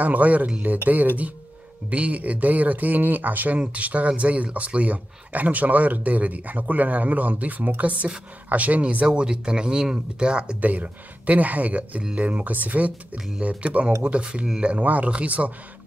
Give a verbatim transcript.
هنغير الدايره دي بدايره تاني عشان تشتغل زي الاصليه. احنا مش هنغير الدايره دي، احنا كل اللي هنعمله هنضيف مكثف عشان يزود التنعيم بتاع الدايره. تاني حاجه المكثفات اللي بتبقى موجوده في الانواع الرخيصه